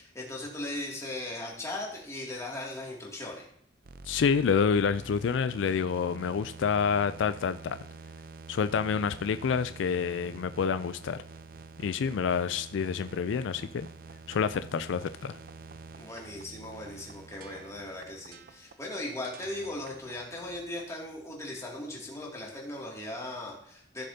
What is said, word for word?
Entonces tú le dices a chat y le das las, las instrucciones. Sí, le doy las instrucciones, le digo, me gusta tal, tal, tal. Suéltame unas películas que me puedan gustar. Y sí, me las dice siempre bien, así que suele acertar, suele acertar. Buenísimo, buenísimo, qué bueno, de verdad que sí. Bueno, igual te digo, los estudiantes hoy en día están utilizando muchísimo lo que es la tecnología